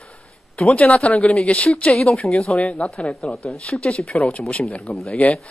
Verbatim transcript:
두 번째 나타나는 그림이 이게 실제 이동평균선에 나타냈던 어떤 실제 지표라고 좀 보시면 되는 겁니다. 이게